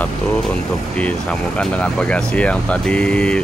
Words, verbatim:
Satu untuk disambungkan dengan bagasi yang tadi